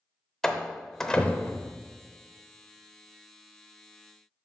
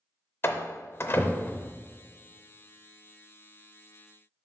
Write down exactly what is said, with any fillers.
(no speech)